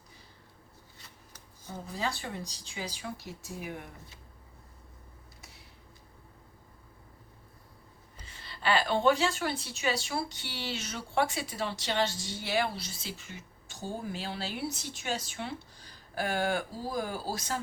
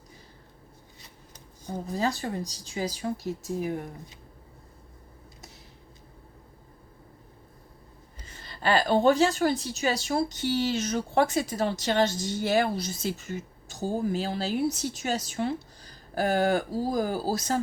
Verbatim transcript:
On revient sur une situation qui était... Euh... Ah, on revient sur une situation qui, je crois que c'était dans le tirage d'hier, ou je sais plus trop, mais on a eu une situation euh, où, euh, au sein